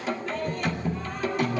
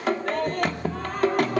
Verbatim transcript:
(no speech)